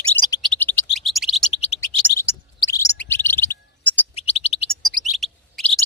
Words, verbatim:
(no speech)